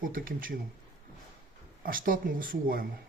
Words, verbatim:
От таким чином. А штатну висуваємо.